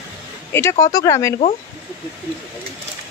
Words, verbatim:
এটা কত গ্রামের গো?